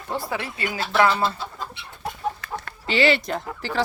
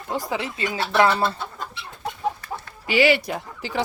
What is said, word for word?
То старий півник Брама. Петя, ти красавчик.